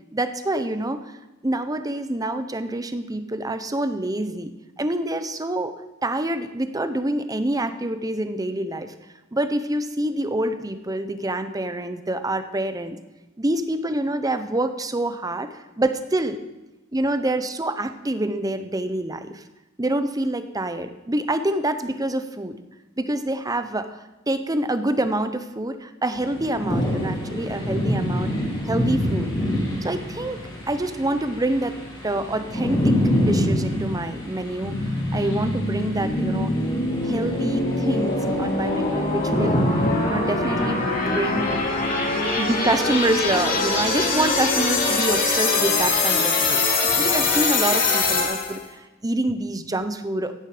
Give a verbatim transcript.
That's why, you know, nowadays, now generation people are so lazy. I mean, they're so tired without doing any activities in daily life. But if you see the old people, the grandparents, the our parents, these people, you know, they have worked so hard, but still, you know, they're so active in their daily life. They don't feel like tired. Be- I think that's because of food, because they have uh, taken a good amount of food, a healthy amount, and actually a healthy amount, healthy food. So I think I just want to bring that uh, authentic dishes into my menu. I want to bring that, you know, healthy things on my menu, which will, you know, definitely bring the customers, uh, you know, I just want customers to be obsessed with that kind of food. Because I've seen a lot of people, you know, food, eating these junk food